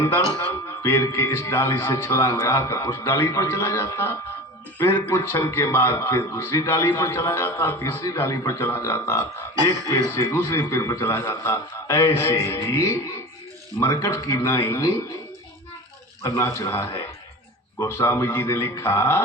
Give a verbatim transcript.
पेड़ के इस डाली से छलांग लगाकर उस डाली पर चला जाता, फिर कुछ क्षण के बाद फिर दूसरी डाली पर चला जाता, तीसरी डाली पर चला जाता, एक पेड़ से दूसरे पेड़ पर चला जाता। ऐसे ही मरकट की नाई पर नाच रहा है। गोस्वामी जी ने लिखा